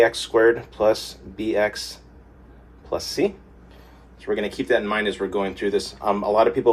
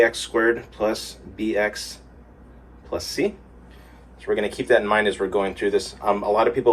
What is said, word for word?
x squared plus bx plus c. So we're going to keep that in mind as we're going through this. Um, a lot of people